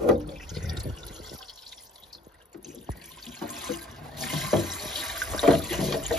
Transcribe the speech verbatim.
(no speech)